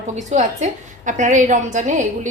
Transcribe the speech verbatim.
কিছু আছে আপনারা এই রমজানে এগুলি